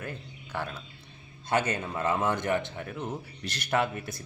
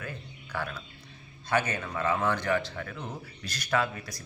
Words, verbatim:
ಕಾರಣ. ಹಾಗೆ ನಮ್ಮ ರಾಮಾನುಜಾಚಾರ್ಯರು ವಿಶಿಷ್ಟಾದ್ವೈತ